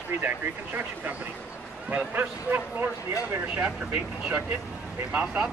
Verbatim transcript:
Daiquiri Construction Company. While the first four floors of the elevator shaft are being constructed, they mount out